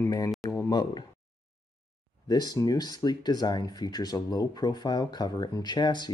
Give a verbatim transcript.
manual mode. This new sleek design features a low-profile cover and chassis